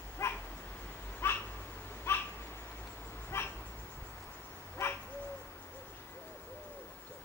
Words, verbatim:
(no speech)